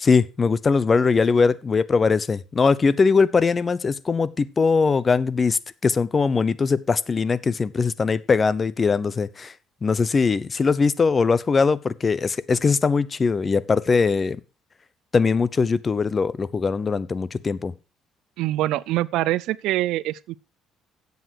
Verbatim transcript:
Sí, me gustan los Battle Royale y voy a, voy a probar ese. No, el que yo te digo, el Party Animals, es como tipo Gang Beast, que son como monitos de plastilina que siempre se están ahí pegando y tirándose. No sé si, si lo has visto o lo has jugado, porque es, que- es que ese está muy chido. Y aparte, también muchos YouTubers lo, lo jugaron durante mucho tiempo. Mm, Bueno, me parece que escu-